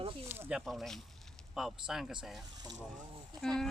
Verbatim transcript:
อย่าเป่าแรงเป่าสร้างกระแสความร้อน